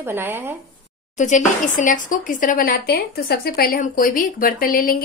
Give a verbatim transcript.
बनाया है। तो चलिए इस स्नैक्स को किस तरह बनाते हैं। तो सबसे पहले हम कोई भी एक बर्तन ले लेंगे।